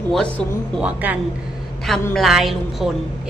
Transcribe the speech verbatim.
หัวสุมหัวกันทำลายลุงพล